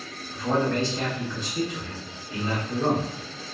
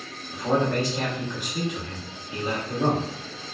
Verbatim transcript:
Before the base captain could speak to him, he left the room.